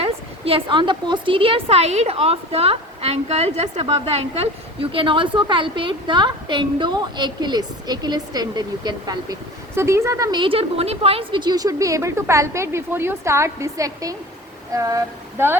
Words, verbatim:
Yes, on the posterior side of the ankle, just above the ankle, you can also palpate the tendon Achilles, Achilles tendon you can palpate. So these are the major bony points which you should be able to palpate before you start dissecting uh, the